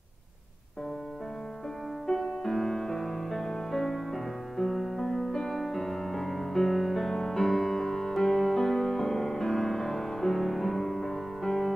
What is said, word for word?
(no speech)